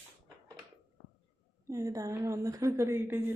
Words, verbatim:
দাঁড়ানো অন্ধকার করে একটু